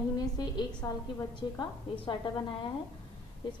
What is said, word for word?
महीने से एक साल के बच्चे का ये स्वेटर बनाया है। इस